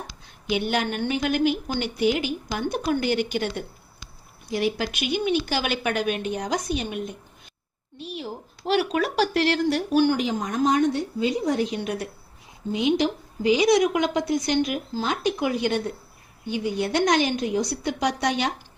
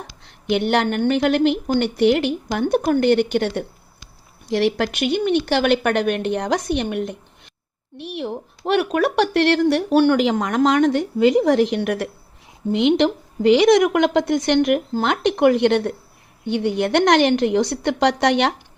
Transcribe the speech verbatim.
எல்லா நன்மைகளுமே உன்னை தேடி வந்து கொண்டிருக்கிறது. எதை பற்றியும் இனி கவலைப்பட வேண்டிய அவசியமில்லை. நீயோ ஒரு குழப்பத்திலிருந்து உன்னுடைய மனமானது வெளிவருகின்றது, மீண்டும் வேறொரு குழப்பத்தில் சென்று மாட்டிக்கொள்கிறது. இது எதனால் என்று யோசித்து பார்த்தாயா?